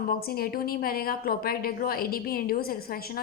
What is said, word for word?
बॉक्सिन ए to नहीं बनेगा, क्लोपेक्ट डेग्रो ADP induce expression